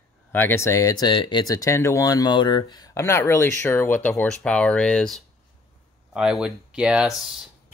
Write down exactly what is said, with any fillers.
Like I say, it's a it's a ten to one motor. I'm not really sure what the horsepower is. I would guess